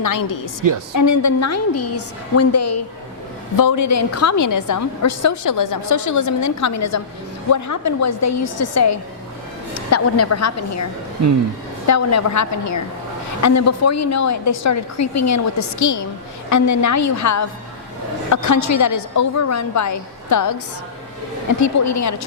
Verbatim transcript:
nineties. Yes. And in the nineties, when they voted in communism or socialism, socialism and then communism, what happened was they used to say, that would never happen here. Mm. That would never happen here. And then before you know it, they started creeping in with the scheme. And then now you have a country that is overrun by thugs and people eating out of